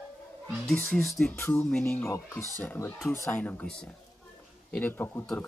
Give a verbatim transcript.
This is the true meaning of Christian, the true sign of Christian. It is prakutar